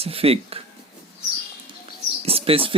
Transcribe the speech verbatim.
specific specific